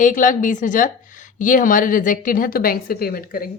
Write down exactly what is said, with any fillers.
एक लाख बीस हज़ार ये हमारे रिजेक्टेड हैं, तो बैंक से पेमेंट करेंगे।